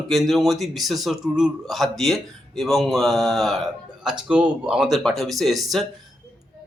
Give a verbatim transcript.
কেন্দ্রীয় মন্ত্রী বিশ্বেশ্বর টুডুর হাত দিয়ে এবং আজকেও আমাদের পার্টি অফিসে এসছেন।